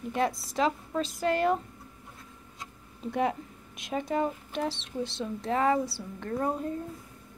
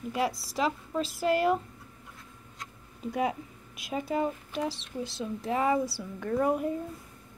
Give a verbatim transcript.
You got stuff for sale? You got checkout desk with some guy with some girl hair?